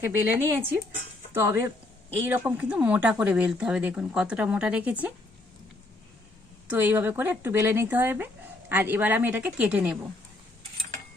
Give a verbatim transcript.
বেলে নিয়েছি, তবে এই রকম কিন্তু মোটা করে বেলতে হবে। দেখুন কতটা মোটা রেখেছি। তো এইভাবে করে একটু বেলে নিতে হবে। আর এবার আমি এটাকে কেটে নেব।